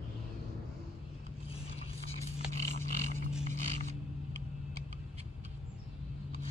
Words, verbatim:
(no speech)